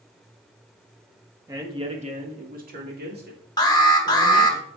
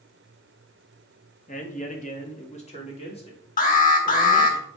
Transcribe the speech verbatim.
And yet again, it was turned against it.